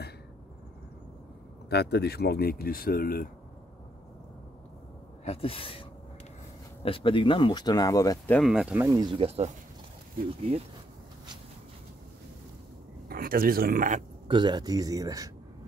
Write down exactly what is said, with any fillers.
Tehát ez is magnékidű szőlő. Hát ez, ezt pedig nem mostanában vettem, mert ha megnézzük ezt a fülkét, ez bizony már közel tíz éves.